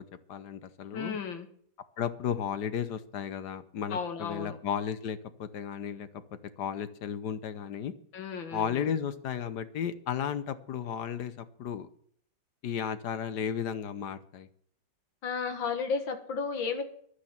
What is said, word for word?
చెప్పాలంటే అసలు హ్మ్. అప్పుడప్పుడు హాలిడేస్ ఒస్తాయి గదా! మనకొకవేళ అవునవును. కాలేజ్ లేకపోతే గానీ, లేకపోతే కాలేజ్ సెలవుంటే గానీ, హ్మ్. హ్మ్. హాలిడేస్ ఒస్తాయి గాబట్టి, అలాంటప్పుడు హాలిడేస్ అప్పుడు ఈ ఆచారాలు ఏ విధంగా మారతాయి? ఆ! హాలిడేస్ అప్పుడు ఏమి